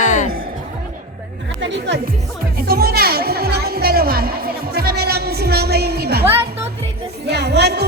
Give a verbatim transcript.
Ito muna, ito muna kong dalawa. Saka na lang sumama yung iba. One, two, three. Yeah, one, two.